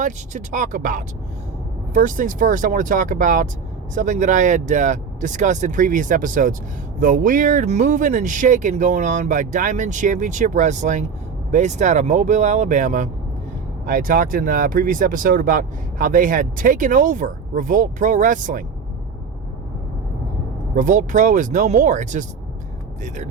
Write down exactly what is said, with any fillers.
much to talk about. First things first, I want to talk about something that I had uh, discussed in previous episodes. The weird moving and shaking going on by Diamond Championship Wrestling, based out of Mobile, Alabama. I had talked in a previous episode about how they had taken over Revolt Pro Wrestling. Revolt Pro is no more. It's just, they're